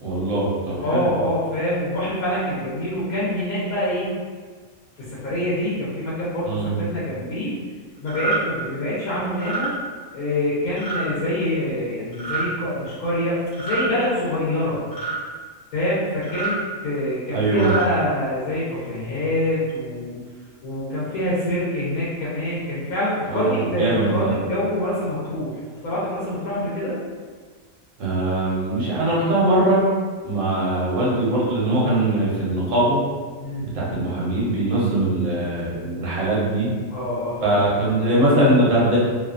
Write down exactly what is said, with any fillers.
والله طب اه حلو. اه فاهم. واحد فعلا كان جنبي، وكان هناك بقى ايه، في السفريه دي كان في مكان برضه امم. سافرنا جنبيه. فاهم، بعيدش عنه تماما. آه، كان زي يعني زي ق- مش قريه، زي بلد صغيره. فاهم. فكانت كان فيها ايوه. بقى زي كافيهات و... وكان فيها سيرك هناك كمان. كان فعلا فكرني اه جامد ده. فكرني بجو مرسى مطروح. طلعت مرسى مطروح قبل كده. آم، مش انا رحتها مره مع والدي برضه، لان هو كان في النقابه مم. بتاعت المحامين بينظم ال- الرحلات دي. اه اه. فكان مثلا الغردقه